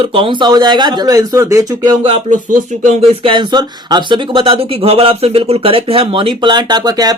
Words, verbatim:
कौन सा हो जाएगा? जब आंसर दे चुके होंगे, आप लोग सोच चुके होंगे इसका आंसर। आप सभी को बता दूं कि ग्लोबल ऑप्शन बिल्कुल करेक्ट है। मनी प्लांट आपका क्या है?